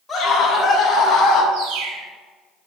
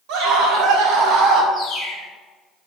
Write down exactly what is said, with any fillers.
(no speech)